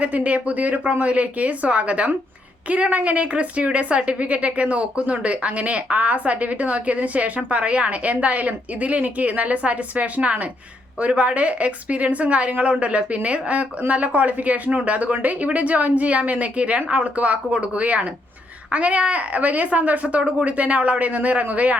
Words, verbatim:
ത്തിന്റെ പുതിയൊരു പ്രൊമോയിലേക്ക് സ്വാഗതം. കിരൺ അങ്ങനെ ക്രിസ്റ്റിയുടെ സർട്ടിഫിക്കറ്റ് ഒക്കെ നോക്കുന്നുണ്ട്. അങ്ങനെ ആ സർട്ടിഫിക്കറ്റ് നോക്കിയതിന് ശേഷം പറയാണ്, എന്തായാലും ഇതിലെനിക്ക് നല്ല സാറ്റിസ്ഫാക്ഷൻ ആണ്. ഒരുപാട് എക്സ്പീരിയൻസും കാര്യങ്ങളും ഉണ്ടല്ലോ, പിന്നെ നല്ല ക്വാളിഫിക്കേഷനും ഉണ്ട്. അതുകൊണ്ട് ഇവിടെ ജോയിൻ ചെയ്യാമെന്ന് കിരൺ അവൾക്ക് വാക്ക് കൊടുക്കുകയാണ്. അങ്ങനെ വലിയ സന്തോഷത്തോടു കൂടി തന്നെ അവൾ അവിടെ നിന്ന് ഇറങ്ങുകയാണ്.